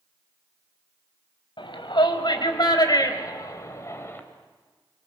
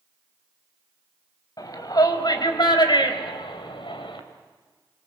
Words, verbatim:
Only humanities